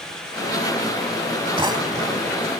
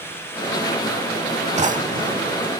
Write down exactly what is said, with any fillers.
(no speech)